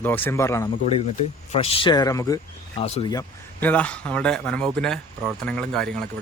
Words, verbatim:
ഇത് ഓക്സിജൻ പാർലാണ്. നമുക്കിവിടെ ഇരുന്നിട്ട് ഫ്രഷ് എയർ നമുക്ക് ആസ്വദിക്കാം. പിന്നെ ഇതാ നമ്മുടെ വനംവകുപ്പിൻ്റെ പ്രവർത്തനങ്ങളും കാര്യങ്ങളൊക്കെ